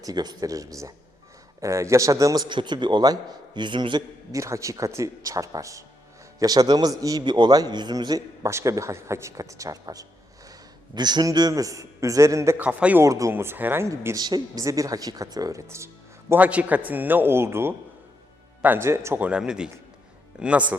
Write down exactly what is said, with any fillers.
gösterir bize. Ee, yaşadığımız kötü bir olay yüzümüze bir hakikati çarpar. Yaşadığımız iyi bir olay yüzümüze başka bir hakikati çarpar. Düşündüğümüz, üzerinde kafa yorduğumuz herhangi bir şey bize bir hakikati öğretir. Bu hakikatin ne olduğu bence çok önemli değil. Nasıl?